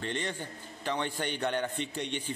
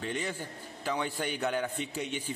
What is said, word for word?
Beleza? Então é isso aí, galera. Fica aí esse